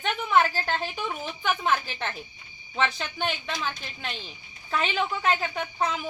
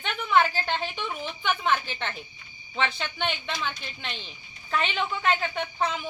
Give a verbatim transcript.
जो मार्केट आहे तो रोजचाच मार्केट आहे, वर्षातनं एकदा मार्केट नाहीये. काही लोक काय करतात, फार्म